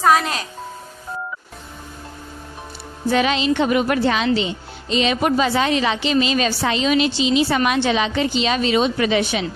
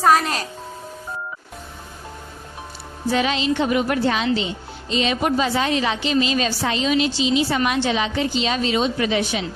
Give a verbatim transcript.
इंसान है। जरा इन खबरों पर ध्यान दें। एयरपोर्ट बाजार इलाके में व्यवसायियों ने चीनी सामान जलाकर किया विरोध प्रदर्शन।